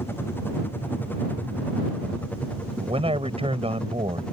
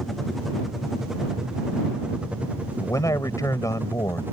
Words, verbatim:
When I returned on board,